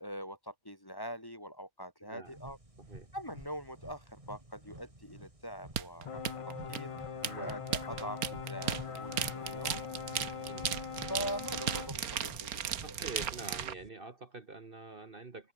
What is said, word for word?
آآ والتركيز العالي والأوقات نعم، الهادئة. صحيح. أما النوم المتأخر فقد يؤدي إلى التعب وضعف التركيز وأضعاف الإنتاج واليوم. فماذا تظن صديقي؟ صحيح نعم، يعني أعتقد أن أن عندك